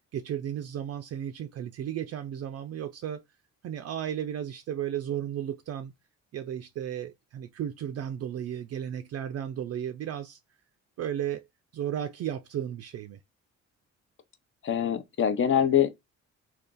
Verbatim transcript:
Geçirdiğiniz zaman senin için kaliteli geçen bir zaman mı yoksa, hani, aile biraz, işte, böyle, zorunluluktan ya da, işte, hani, kültürden dolayı, geleneklerden dolayı biraz, böyle, zoraki yaptığın bir şey mi? Eee, ya, genelde